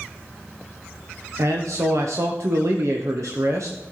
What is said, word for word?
And so I sought to alleviate her distress